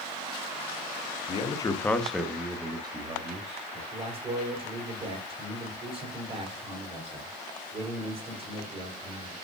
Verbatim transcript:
The amateur concept, were you able to get to obvious? The last warrior to leave the deck to move and do something back on the vessel. Really an instinct to make the outcome.